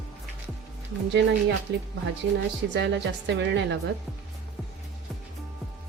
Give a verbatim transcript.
म्हणजे ना ही आपली भाजी ना शिजायला जास्त वेळ नाही लागत.